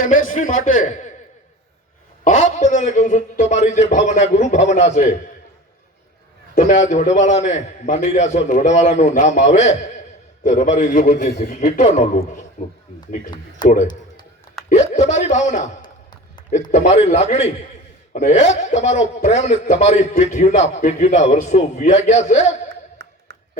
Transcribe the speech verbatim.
MSV માટે આપ બધાને કહું છું, તમારી જે ભાવના ગુરુ ભાવના છે, તમે આજ વડવાળાને માની રહ્યા છો, વડવાળાનું નામ આવે તો તમારી લીટોનો નીકળી તોડે. એ તમારી ભાવના, એ તમારી લાગણી અને એ તમારો પ્રેમ ને તમારી પેઢીઓના પેઢીઓના વર્ષો વ્યા ગયા છે.